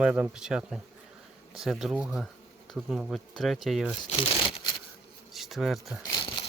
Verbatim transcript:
Медом печатний. Це друга. Тут, мабуть, третя і ось тут четверта.